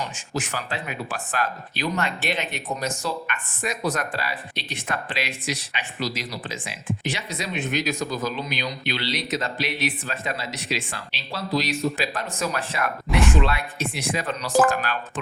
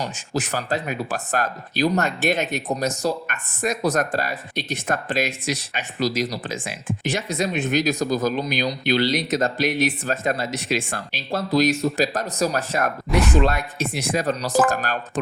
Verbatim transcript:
os fantasmas do passado e uma guerra que começou há séculos atrás e que está prestes a explodir no presente. Já fizemos vídeos sobre o volume um e o link da playlist vai estar na descrição. Enquanto isso, prepare o seu machado, deixe o like e se inscreva no nosso canal.